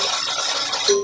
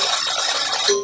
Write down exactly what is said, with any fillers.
(no speech)